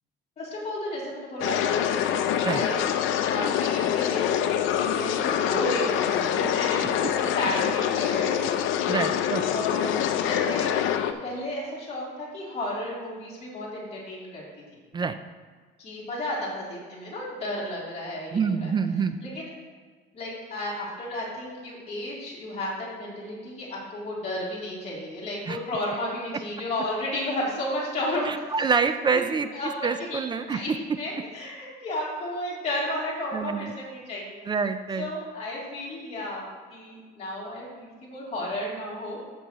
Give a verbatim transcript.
First of all तो जैसे मैंने बोला कि मुझे फ़ोन अच्छा। चलाना नहीं आता है, तो मैं यूजुअली अ, यूट्यूब या फिर चैट जीपीटी यूज़ करती हूँ। Right, okay. और मुझे पहले ऐसा शौक था कि हॉरर मूवीज़ भी बहुत एंटरटेन करती थी, राइट। कि मज़ा आता था देखने में ना, डर लग रहा है, ये हो हुँ, रहा है। हुँ, हुँ। लेकिन like after I think you as you have that mentality कि आपको वो डर भी नहीं चाहिए, लाइक वो ट्रॉमा भी नहीं चाहिए, you already you have so much trauma life वैसी इतनी आपकी स्ट्रेसफुल है। लाइफ में कि आपको वो एक डर वाला ट्रॉमा फिर राइट, से नहीं चाहिए। Right, so right. I feel या कि नाउ आई फील कि वो हॉरर ना हो,